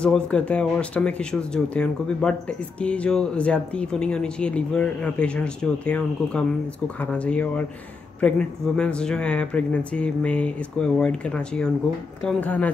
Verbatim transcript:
Resolve करता है और स्टमक इश्यूज़ जो होते हैं उनको भी, बट इसकी जो ज़्यादती वो नहीं होनी चाहिए। लीवर पेशेंट्स जो होते हैं उनको कम इसको खाना चाहिए और प्रेग्नेंट वुमेंस जो है प्रेगनेंसी में इसको अवॉइड करना चाहिए, उनको कम खाना